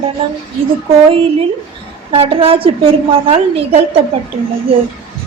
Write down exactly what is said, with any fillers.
இது கோயிலில் நடராஜ பெருமானால் நிகழ்த்தப்பட்டுள்ளது.